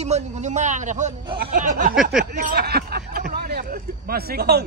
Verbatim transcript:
มึนคุณจะมาแต่เพิ่นมาซิก